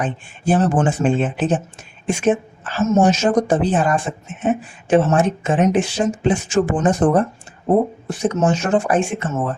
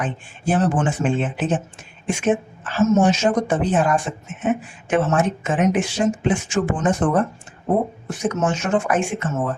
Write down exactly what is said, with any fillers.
आई, ये हमें बोनस मिल गया, ठीक है। इसके हम मॉन्स्टर को तभी हरा सकते हैं जब हमारी करंट स्ट्रेंथ प्लस जो बोनस होगा वो उससे मॉन्स्टर ऑफ आई से कम होगा।